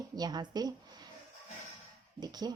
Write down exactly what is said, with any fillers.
यहाँ से देखिए